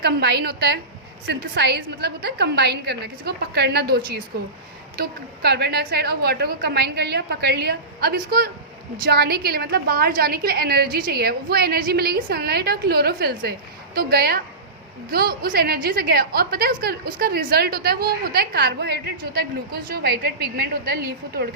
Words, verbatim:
Combine होता है, synthesise मतलब होता है कंबाइन करना, किसी को पकड़ना दो चीज़ को, तो कार्बन डाइऑक्साइड और वाटर को कंबाइन कर लिया, पकड़ लिया। अब इसको जाने के लिए मतलब बाहर जाने के लिए एनर्जी चाहिए, वो एनर्जी मिलेगी सनलाइट और क्लोरोफिल से। तो गया जो उस एनर्जी से गया, और पता है उसका उसका रिजल्ट होता है वो होता है कार्बोहाइड्रेट जो होता है ग्लूकोज, जो वाइट वाइट पिगमेंट होता है लीफ को तोड़